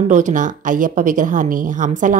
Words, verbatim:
రోజున అయ్యప్ప విగ్రహాన్ని హంసలా